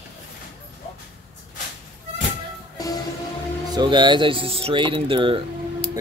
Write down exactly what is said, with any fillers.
So guys, I just straightened the